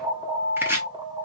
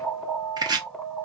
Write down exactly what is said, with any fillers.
(no speech)